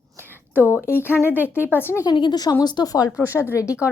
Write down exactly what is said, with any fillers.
তো এইখানে দেখতেই পাচ্ছেন এখানে কিন্তু সমস্ত ফল প্রসাদ রেডি করা